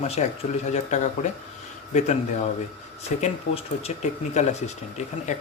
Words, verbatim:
মাসে একচল্লিশ হাজার টাকা করে বেতন দেওয়া হবে। সেকেন্ড পোস্ট হচ্ছে টেকনিক্যাল অ্যাসিস্ট্যান্ট। এখানে